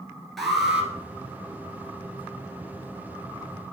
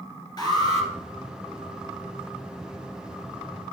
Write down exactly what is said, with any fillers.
(no speech)